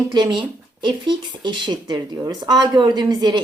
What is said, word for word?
denklemi f(x) eşittir diyoruz. A gördüğümüz yere